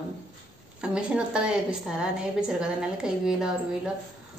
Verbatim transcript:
Machine ఉత్తగా నేర్పిస్తారా? నేర్పించారు కదా, నెలకి ఐదు వేలు ఆరు వేలు